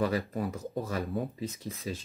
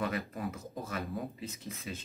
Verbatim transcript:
On va répondre oralement puisqu'il s'agit